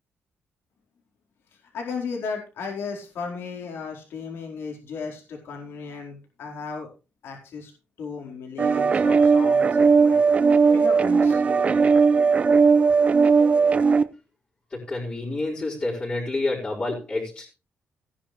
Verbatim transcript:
I can see that. I guess for me, uh, streaming is just convenient. I have access to millions of songs at my fingerprints. The convenience is definitely a double edged